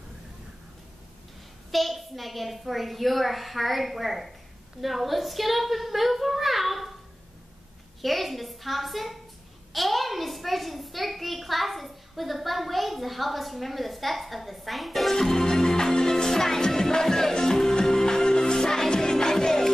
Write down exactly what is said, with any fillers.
Thanks, Megan, for your hard work. Now let's get up and move around. Here's Miss Thompson and Miss Spurgeon's third grade classes with a fun way to help us remember the steps of the science. Science and method. Science and method.